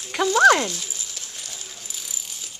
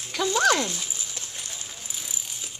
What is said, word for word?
Come on.